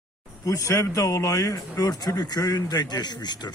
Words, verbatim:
Bu sevda olayı Örtülü köyünde geçmiştir.